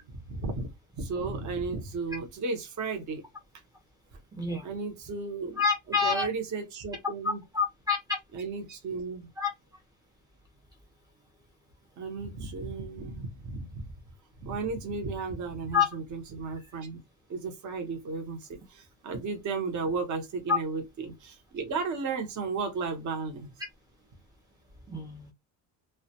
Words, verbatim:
So I need to. Today is Friday. Yeah. I need to. Okay, I already said shopping. I need to. I need to. Or I need to maybe hang out and have some drinks with my friends. It's a Friday for heaven's sake. I did them with that work has taken everything. You gotta learn some work life balance. Mm.